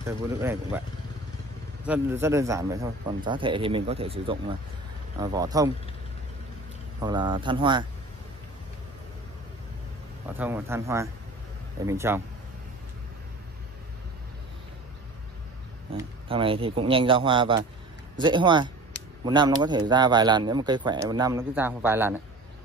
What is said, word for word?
Cây vô nữ này cũng vậy, rất rất đơn giản vậy thôi. Còn giá thể thì mình có thể sử dụng uh, vỏ thông hoặc là than hoa, vỏ thông và than hoa để mình trồng. Đấy, thằng này thì cũng nhanh ra hoa và dễ hoa, một năm nó có thể ra vài lần. Nếu một cây khỏe một năm nó cứ ra vài lần ấy.